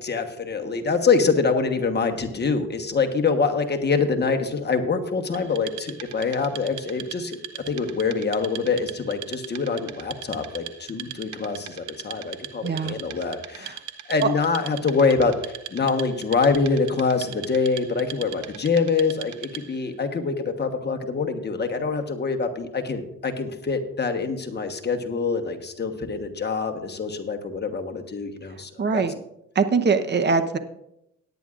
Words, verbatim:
Definitely. That's, like, something I wouldn't even mind to do. It's like, you know what, like, at the end of the night, it's just I work full time, but, like, to if I have the ex it just I think it would wear me out a little bit is to, like, just do it on your laptop, like, two, three classes at a time. I could probably Yeah. handle that, and Well not have to worry about not only driving to the class of the day, but I can wear my pajamas. I it could be I could wake up at five o'clock in the morning and do it. Like, I don't have to worry about be I can I can fit that into my schedule and, like, still fit in a job and a social life or whatever I wanna do, you know, so that's Right. I think it it adds